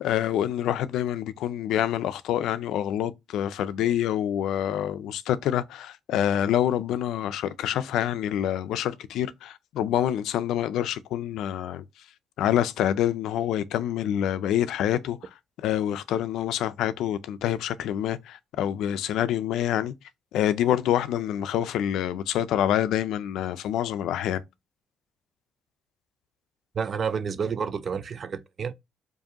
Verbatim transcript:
آه، وإن الواحد دايما بيكون بيعمل أخطاء يعني وأغلاط آه، فردية ومستترة. آه، لو ربنا ش- كشفها يعني لبشر كتير، ربما الإنسان ده ما يقدرش يكون آه، على استعداد إن هو يكمل بقية حياته، آه، ويختار إن هو مثلا حياته تنتهي بشكل ما أو بسيناريو ما يعني. آه، دي برضو واحدة من المخاوف اللي بتسيطر عليا دايما آه، في معظم الأحيان. لا، انا بالنسبه لي برضو كمان في حاجات تانية.